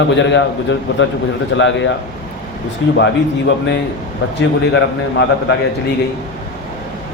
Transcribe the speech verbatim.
गुजर गया, गुजर गुजरते गुजरते चला गया। उसकी जो भाभी थी वो अपने बच्चे को लेकर अपने माता पिता के यहाँ चली गई।